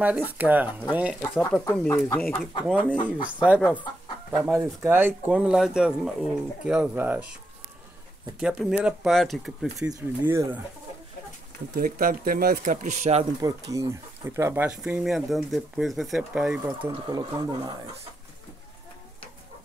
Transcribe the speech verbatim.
Mariscar, vem só para comer, vem aqui, come e sai para mariscar e come lá das, o que elas acham. Aqui é a primeira parte que eu fiz primeiro, então é que tá até mais caprichado um pouquinho. E para baixo fui emendando depois para separar e botando, colocando mais.